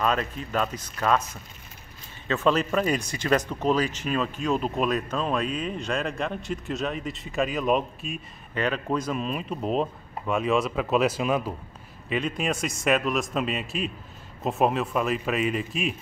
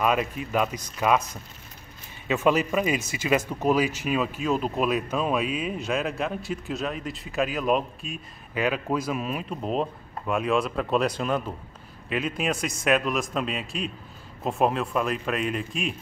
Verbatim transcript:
área aqui, data escassa. Eu falei pra ele, se tivesse do coletinho aqui ou do coletão, aí já era garantido que eu já identificaria logo que era coisa muito boa, valiosa para colecionador. Ele tem essas cédulas também aqui, conforme eu falei pra ele aqui,